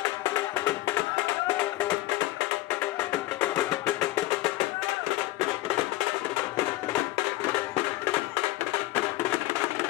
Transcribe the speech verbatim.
(no speech)